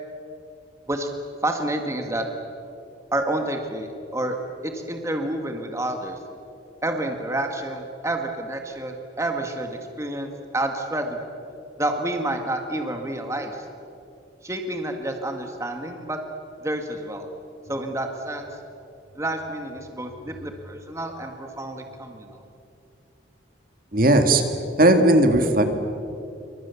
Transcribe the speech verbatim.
what's fascinating is that our own type or it's interwoven with others. Every interaction, every connection, every shared experience adds thread that we might not even realize, shaping not just understanding, but theirs as well. So in that sense, life meaning is both deeply personal and profoundly communal. Yes, and I've been reflect